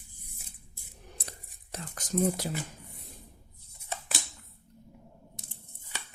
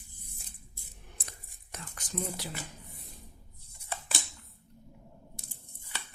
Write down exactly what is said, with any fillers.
Так, смотрим.